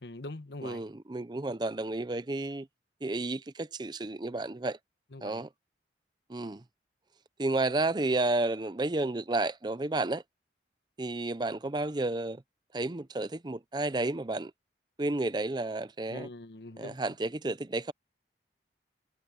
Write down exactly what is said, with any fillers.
Ừm, đúng, đúng vậy, Ừm, mình cũng hoàn toàn đồng ý với cái cái ý, cái cách xử sự như bạn như vậy. đúng vậy. Đó. Ừm. Thì ngoài ra thì, à, bây giờ ngược lại, đối với bạn ấy, thì bạn có bao giờ thấy một sở thích một ai đấy mà bạn khuyên người đấy là sẽ, Ừm, à, đúng. hạn chế cái sở thích đấy không?